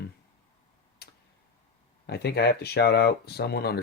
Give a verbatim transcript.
I think I have to shout out someone under